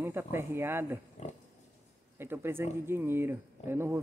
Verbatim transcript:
Muito aperreado. Eu tô precisando de dinheiro. Eu não vou